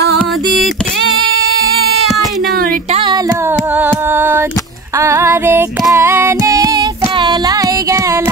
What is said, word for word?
দিতে আইনার টালত আরে কেনে ফেলাই গেল